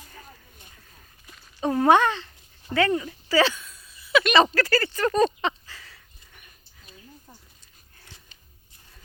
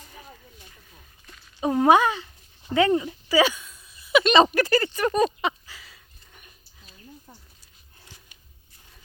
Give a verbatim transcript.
ഉമ്മ ഇതെങ്ങ നമുക്ക് തിരിച്ചു പോവാ.